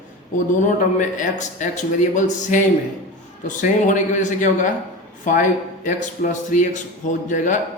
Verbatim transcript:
वो दोनों टर्म में एक्स एक्स वेरिएबल सेम है, तो सेम होने की वजह से क्या होगा, five x plus three x हो जाएगा